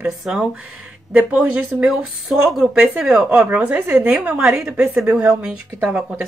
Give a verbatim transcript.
pressão. Depois disso, meu sogro percebeu, ó, pra vocês verem, nem o meu marido percebeu realmente o que estava acontecendo.